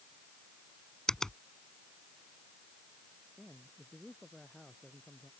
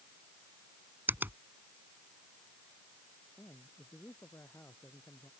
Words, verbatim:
And if the roof of our house doesn't come down,